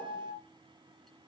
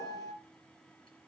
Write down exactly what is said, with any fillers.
(no speech)